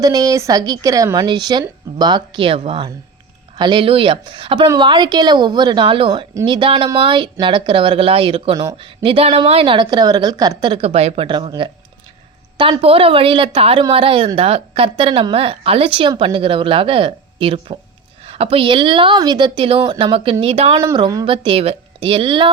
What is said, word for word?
சோதனையை சகிக்கிற மனுஷன் பாக்கியவான். ஹல்லேலூயா. அப்போ நம்ம வாழ்க்கையில் ஒவ்வொரு நாளும் நிதானமாய் நடக்கிறவர்களாக இருக்கணும். நிதானமாய் நடக்கிறவர்கள் கர்த்தருக்கு பயப்படுறவங்க. தான் போகிற வழியில் தாறுமாறாக இருந்தால் கர்த்தரை நம்ம அலட்சியம் பண்ணுகிறவர்களாக இருப்போம். அப்போ எல்லா விதத்திலும் நமக்கு நிதானம் ரொம்ப தேவை. எல்லா